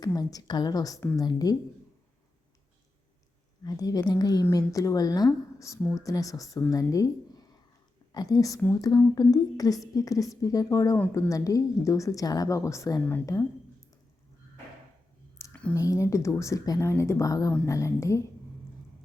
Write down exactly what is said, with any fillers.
మంచి కలర్ వస్తుందండి. అదేవిధంగా ఈ మెంతుల వలన స్మూత్నెస్ వస్తుందండి. అదే స్మూత్గా ఉంటుంది, క్రిస్పీ క్రిస్పీగా కూడా ఉంటుందండి. దోశలు చాలా బాగా వస్తాయి అన్నమాట. మెయిన్ అంటే దోశల పెనం అనేది బాగా ఉండాలండి.